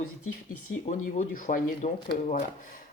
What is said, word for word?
positif ici au niveau du foyer. Donc euh, voilà,